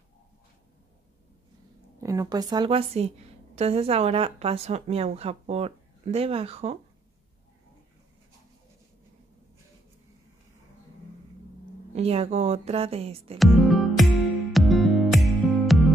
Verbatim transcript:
Bueno, pues algo así. Entonces ahora paso mi aguja por debajo. Y hago otra de este lado.